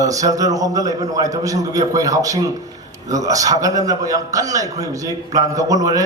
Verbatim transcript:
shelter home da leba nungai tabasing dugi koi housing saganana ba yang kanna koi hujik plan ka bol ware